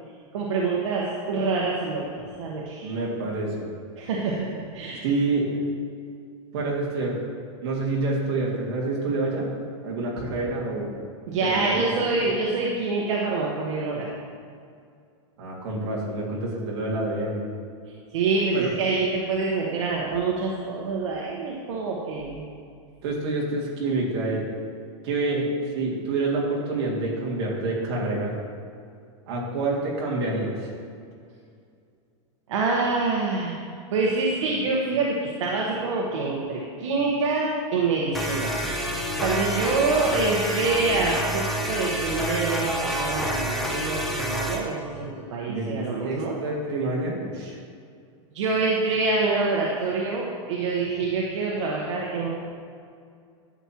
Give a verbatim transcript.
con preguntas raras y locas. A ver. Me parece. Si fueras a estudiar, no sé si ya estudiaste, ¿has estudiado ya? ¿Alguna carrera o Ya, yo tecnólogo? soy, yo soy química farmacobióloga. Ah, con razón, me contestaste lo de la D N. Sí, pues es Bueno, que ahí te puedes meter a muchas cosas. Ay, es como que. tú estudiaste es química y que si tuvieras la oportunidad de cambiarte de carrera, ¿a cuál te cambiarías? Ah, pues es que yo fíjate que estaba así como que entre química y medicina. Cuando yo entré a sexto de primaria el año pasado a la universitaria, no sé si en tu país sea lo Desde mismo. sexto de primaria, uff, Yo entré a un laboratorio y yo dije, yo quiero trabajar en